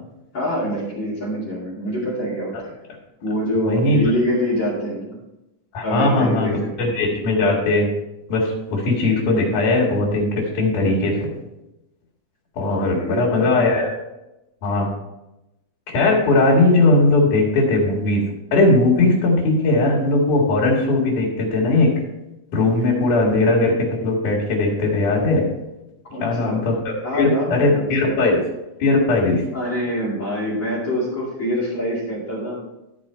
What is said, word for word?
हाँ नकली समझ गया मैं, मुझे पता है क्या होता है। वो जो वही। इलीगली जाते हैं जो हाँ अवैध हाँ हाँ, तरीके से। दूसरे देश में जाके बस उसी चीज को दिखाया है बहुत इंटरेस्टिंग तरीके से, और बड़ा बिल्कुल। मजा आया है। हाँ। खैर पुरानी जो हम लोग देखते थे मूवीज, अरे मूवीज तो ठीक है यार, हम लोग वो हॉरर शो भी देखते थे ना एक, रूम में पूरा अंधेरा करके सब लोग बैठ के देखते थे, याद है? कौन क्या सा? नाम था उसका? हाँ फियर, हाँ। अरे फियर फाइल्स, फियर फाइल्स। अरे भाई मैं तो उसको फियर फ्लाइज कहता था।